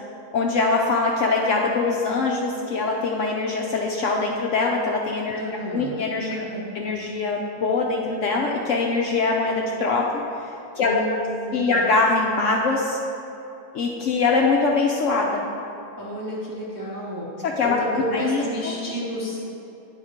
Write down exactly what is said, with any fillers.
onde ela fala que ela é guiada pelos anjos, que ela tem uma energia celestial dentro dela, que ela tem energia ruim e energia, energia boa dentro dela, e que a energia é a moeda de troca, que ela se agarra em mágoas e que ela é muito abençoada. Olha que legal. Só que ela Então tem tem mais esses destinos